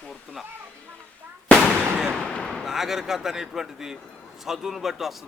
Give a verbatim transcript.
కోరుతున్నా. నాగరికత అనేటువంటిది చదువును బట్టి వస్తుంది.